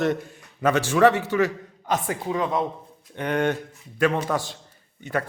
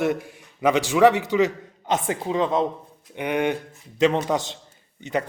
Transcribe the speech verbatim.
nawet Żurawi, który asekurował demontaż i tak